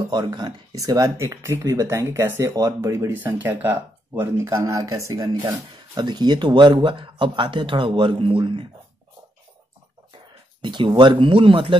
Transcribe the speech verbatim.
और घन। इसके बाद एक ट्रिक भी बताएंगे कैसे और बड़ी बड़ी संख्या का वर्ग निकालना, कैसे घन निकालना। अब देखिए ये तो वर्ग हुआ, अब आते हैं थोड़ा वर्गमूल में। देखिए वर्गमूल मतलब